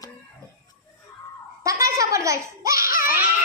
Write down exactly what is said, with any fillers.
টাকা support guys.